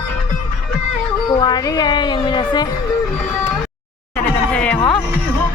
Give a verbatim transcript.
Kuwari eh, yang minasnya. Kadang-kadang saya yang oh.